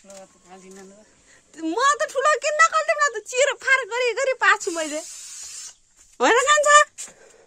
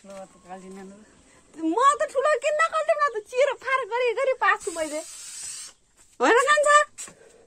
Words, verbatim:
म त ठुलो किन्न कल्टिन त चिरो फार गरी गरी पाछु मैले होइन खान्छ